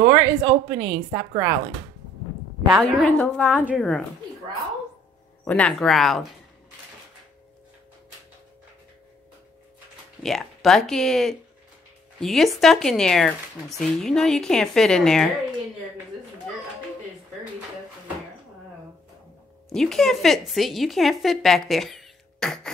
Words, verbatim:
Door is opening. Stop growling. Now you're in the laundry room. He growled? Well, not growled. Yeah, bucket. You get stuck in there. See, you know you can't fit in there. In there this is dirt. I think there's dirty stuff in there. Wow. You can't fit. See, you can't fit back there.